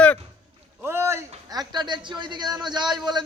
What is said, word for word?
ওই একটা ডেকচি ওইদিকে যেন যাই বলে